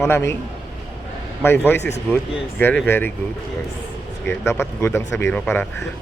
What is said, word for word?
Monami, my voice is good? Yes. Very, very good. Yes. Sige, dapat good ang sabihin mo para